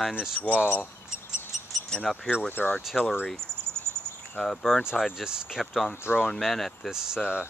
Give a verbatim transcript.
behind this wall and up here with their artillery. Uh, Burnside just kept on throwing men at this uh,